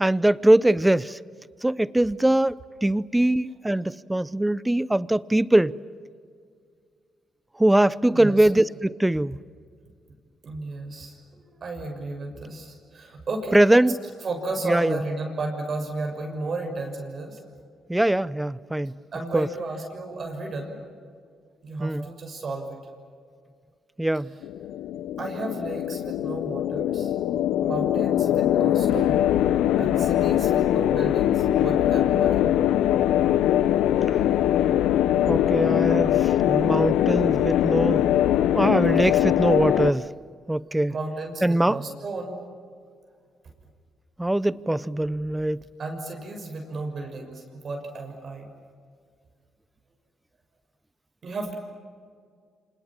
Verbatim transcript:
and the truth exists. So it is the duty and responsibility of the people who have to convey Yes. this truth to you. Yes. I agree with this. Okay, Present, let's focus yeah, on the yeah, written part because we are going more intense in this. yeah, yeah, yeah, fine, of I'm going course. to ask you a riddle. You have Hmm. to just solve it. Yeah. I have lakes with no waters, mountains with no snow, and cities with no buildings, but am I? Okay, I have mountains with no, I have lakes with no waters. Okay, Mountains and with no mount. stone, How is it possible? Like, and cities with no buildings. What am I? You have to